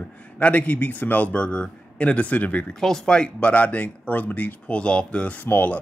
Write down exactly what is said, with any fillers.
And I think he beat Semelsberger in a decision victory. Close fight, but I think Erzmadic pulls off the small up.